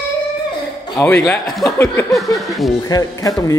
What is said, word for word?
เอาอีกแล้วโอ้โหแค่แค่ตรงนี้